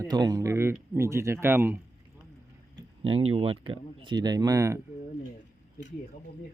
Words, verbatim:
ทงหรือมีกิจกรรมยังอยู่วัดก็สิได้มา